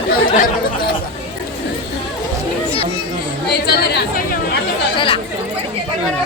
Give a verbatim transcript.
चला